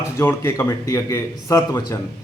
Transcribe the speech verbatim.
ਹੱਥ ਜੋੜ ਕੇ ਕਮੇਟੀ ਅੱਗੇ ਸਤ ਵਚਨ